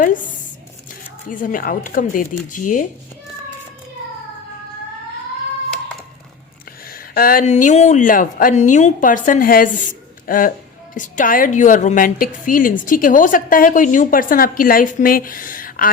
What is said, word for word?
Please हमें outcome दे दीजिए। A new love, a new person has uh, started your romantic feelings। ठीक है, हो सकता है कोई न्यू पर्सन आपकी लाइफ में